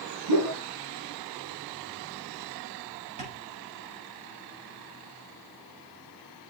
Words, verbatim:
(no speech)